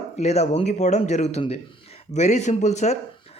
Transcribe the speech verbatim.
లేదా వంగిపోవడం జరుగుతుంది. Very simple sir.